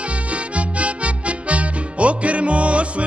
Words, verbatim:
Oh, qué hermoso